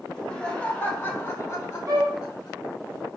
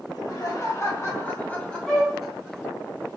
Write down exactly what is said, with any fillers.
(no speech)